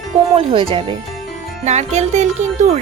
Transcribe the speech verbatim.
কোমল হয়ে যাবে। নারকেল তেল কিন্তু